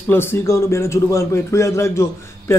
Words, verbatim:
Plus सी का बे छूट power एटलू याद रखो।